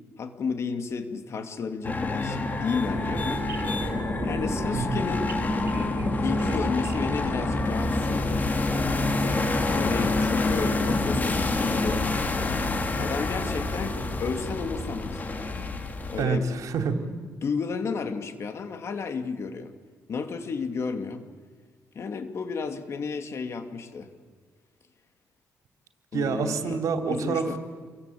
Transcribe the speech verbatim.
Haklı mı değil mi biz tartışılabilecek kadar şey değil bence. Yani Sasuke'nin ilk görmesi beni birazcık rahatsız ediyor. Adam gerçekten ölsen umursamaz. Evet. Duygularından arınmış bir adam ve hala ilgi görüyor. Naruto ise ilgi görmüyor. Yani bu birazcık beni şey yapmıştı. Ya aslında o taraf